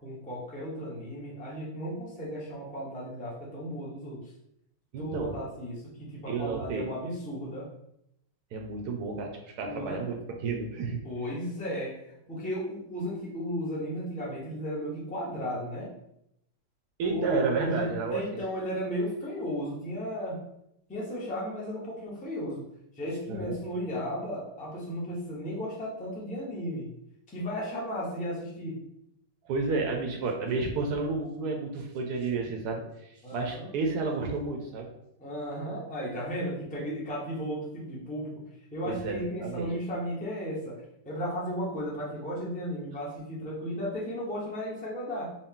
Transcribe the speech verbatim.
como qualquer outro anime, a gente não consegue achar uma qualidade gráfica tão boa nos outros. Tu Então, notasse isso, que tipo, a eu qualidade é uma notei. absurda. É muito bom, cara. Tipo, os caras trabalham muito com aquilo. Pois é. Porque o- os, anti- os animes antigamente eles eram meio que quadrados, né? Eita, era O, verdade, hoje, era é, assim. então ele era meio feioso. Tinha, tinha seu charme, mas era um pouquinho feioso. Já esse Kimetsu no Yaiba, a pessoa não precisa nem gostar tanto de anime. Que vai achar massa de assistir. Pois é, a minha, tipo, a minha esposa ela não, não é muito fã de anime, assim, sabe? Mas Aham. esse ela gostou muito, sabe? Aham. Aí, tá vendo? Que pega e cativa outro tipo de público. Eu acho Pois que é, a intenção exatamente. justamente é essa. É pra fazer uma coisa pra quem gosta de anime, vai assistir tranquilo, e até quem não gosta vai se agradar.